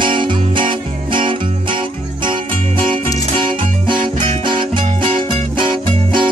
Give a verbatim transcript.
(no speech)